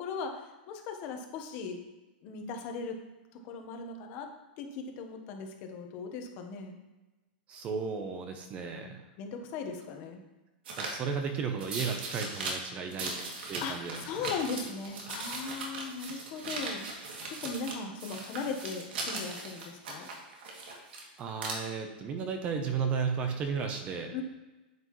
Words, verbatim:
ころは、もしかしたら少し満たされるところもあるのかなって聞いてて思ったんですけど、どうですかね？そうですね。めんどくさいですかね？なんかそれができるほど家が近い友達がいないっていう感じあ、ですね。そうなんですね。ああ、なるほど。結構皆さん、その、離れて住んでらっしゃるんですか？ああ、えっと、みんな大体自分の大学は一人暮らしで、うん。